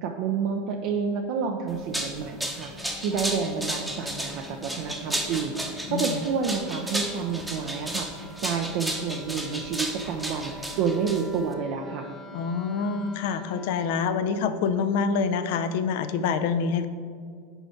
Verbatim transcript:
กับมุมมองตัวเอง แล้วก็ลองทำสิ่งใหม่ๆอะค่ะ ที่ได้แรงบันดาลใจมาจากวัฒนธรรมอื่น ก็จะช่วยนะคะให้ความหลากหลายอะค่ะกลายเป็นส่วนหนึ่งในชีวิตประจำวันโดยไม่รู้ตัวเลยล่ะค่ะ อ๋อ ค่ะ เข้าใจแล้ว วันนี้ขอบคุณมาก ๆ เลยนะคะที่มาอธิบายเรื่องนี้ให้